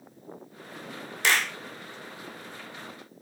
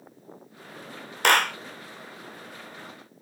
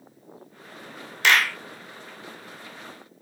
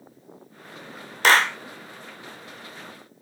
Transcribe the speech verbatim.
(no speech)